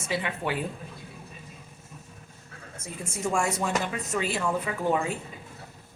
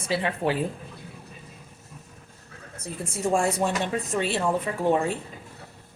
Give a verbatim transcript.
Spin her for you. So you can see the wise one, number three, in all of her glory.